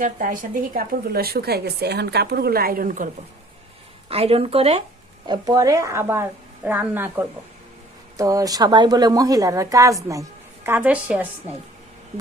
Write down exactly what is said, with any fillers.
তাইসা দেখি কাপড়গুলো শুকাই গেছে, এখন কাপড়গুলো আয়রন করব। আয়রন করে পরে আবার রান্না করব। তো সবাই বলে মহিলারা কাজ নাই, কাজের শেষ নাই।